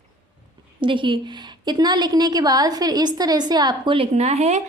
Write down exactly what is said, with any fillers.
देखिए इतना लिखने के बाद फिर इस तरह से आपको लिखना है